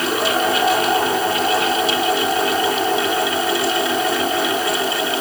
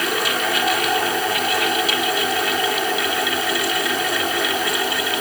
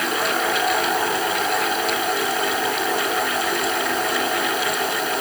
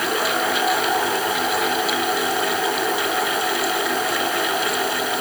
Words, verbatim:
(no speech)